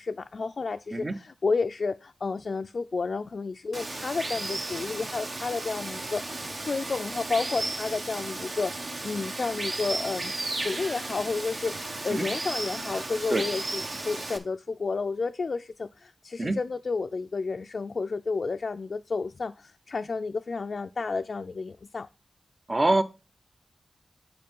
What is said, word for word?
是吧？然后后来其实嗯哼。我也是，呃，选择出国，然后可能也是因为他的这样的一个鼓励，还有他的这样的一个推动，然后包括他的这样的一个嗯，这样的一个，呃，鼓励也好，或者说是，呃，影嗯哼。响也好，所以说我对。也是出选择出国了。我觉得这个事情其实真嗯。的对我的一个人生，或者说对我的这样的一个走向，产生了一个非常非常大的这样的一个影响。哦。